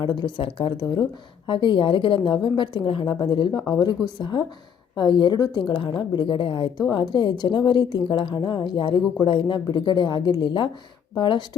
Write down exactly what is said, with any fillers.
ಮಾಡಿದ್ರು ಸರ್ಕಾರದವರು. ಹಾಗೆ ಯಾರಿಗೆಲ್ಲ ನವೆಂಬರ್ ತಿಂಗಳ ಹಣ ಬಂದಿರಲಿಲ್ವೋ ಅವರಿಗೂ ಸಹ ಎರಡು ತಿಂಗಳ ಹಣ ಬಿಡುಗಡೆ ಆಯಿತು. ಆದರೆ ಜನವರಿ ತಿಂಗಳ ಹಣ ಯಾರಿಗೂ ಕೂಡ ಇನ್ನೂ ಬಿಡುಗಡೆ ಆಗಿರಲಿಲ್ಲ. ಭಾಳಷ್ಟು